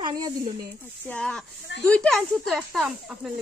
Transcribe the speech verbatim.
তানিয়া দিল নে। আচ্ছা দুইটা আনছি তো, একটা আপনার